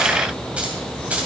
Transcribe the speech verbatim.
(no speech)